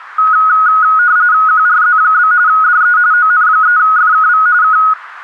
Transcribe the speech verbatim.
(no speech)